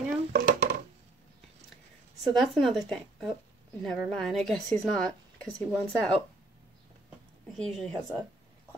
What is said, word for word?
now. So that's another thing. Oh, never mind. I guess he's not, because he wants out. He usually has a